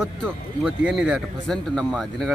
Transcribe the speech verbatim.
ಇವತ್ತು ಇವತ್ತು ಏನಿದೆ ಅಟ್ ಪ್ರೆಸೆಂಟ್ ನಮ್ಮ ದಿನಗಳ